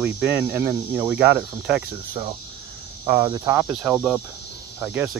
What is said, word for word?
been, and then, you know, we got it from Texas. So uh, the top is held up, I guess,